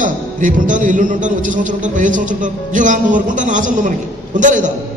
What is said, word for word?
రేపు ఉంటాను, ఎల్లుండి ఉంటాను, వచ్చే సంవత్సరం ఉంటాను, పదిహేను సంవత్సరం ఉంటాను, యుగాంతం వరకు ఉంటాను ఆశ ఉంది మనకి, ఉందా లేదా?